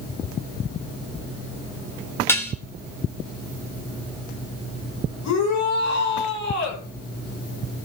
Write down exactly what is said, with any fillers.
(no speech)